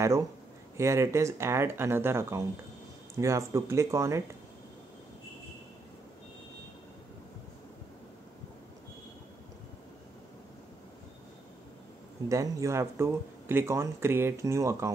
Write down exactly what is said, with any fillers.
arrow. Here it is add another account. You have to click on it. Then you have to click on create new account.